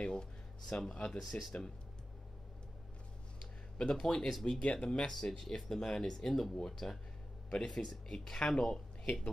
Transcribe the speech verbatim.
or some other system. But the point is, we get the message if the man is in the water, but if he's, he cannot hit the